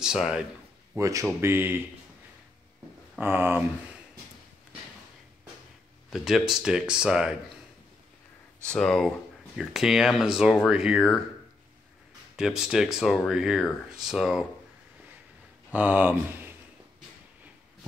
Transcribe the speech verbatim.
side, which will be um, the dipstick side. So your cam is over here, dipstick's over here. So um,